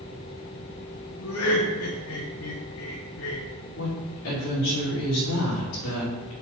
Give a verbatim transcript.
What adventure is that? That